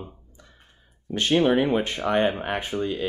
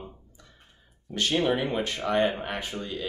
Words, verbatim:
Machine learning, which I am actually